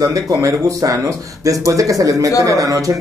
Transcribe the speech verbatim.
de comer gusanos después de que se les meten claro. en la noche